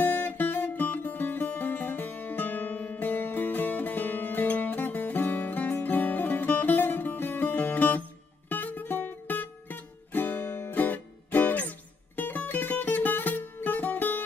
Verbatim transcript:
(no speech)